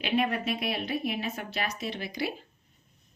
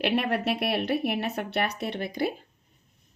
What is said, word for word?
ಎಣ್ಣೆ ಬದನೆಕಾಯಿ ಅಲ್ರಿ, ಎಣ್ಣೆ ಸ್ವಲ್ಪ ಜಾಸ್ತಿ ಇರ್ಬೇಕ್ರಿ.